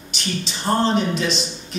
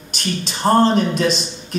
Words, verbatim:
Titanen des